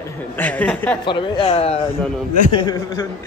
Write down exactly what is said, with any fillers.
Follow me? Uh, no, no.